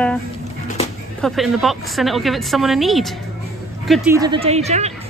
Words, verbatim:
Uh, pop it in the box and it'll give it to someone in need. Good deed of the day, Jack.